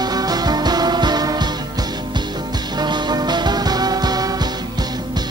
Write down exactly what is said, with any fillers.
(no speech)